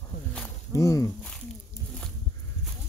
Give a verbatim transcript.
うん。